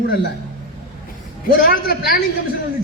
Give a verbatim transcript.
ஒரு காலத்துல planning commission